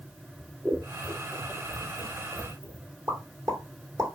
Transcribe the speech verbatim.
(no speech)